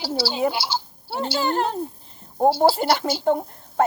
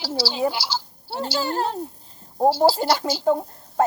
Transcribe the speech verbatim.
New Year. Ano lang yan? Ubusin namin tong